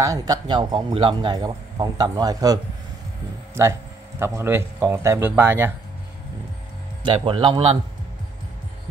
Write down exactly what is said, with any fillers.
thì cách nhau khoảng mười lăm ngày các bác, khoảng tầm nó hay hơn. Đây tóc đây còn tem đơn ba nha, đẹp còn long lanh.